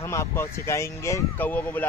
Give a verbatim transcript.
हम आपको सिखाएंगे कौओं को बुला